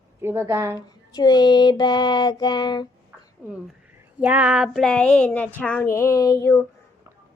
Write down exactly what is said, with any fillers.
嘴巴干，嘴巴干。嗯，要不然那常年有